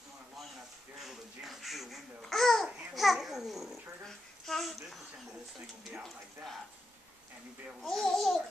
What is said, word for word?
long enough to be able to jam it through a window. Handle the trigger. The business end of this thing will be out like that, and you'll be able to